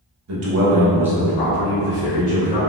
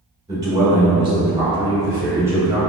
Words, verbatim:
The dwelling was the property of the fairy Jokana.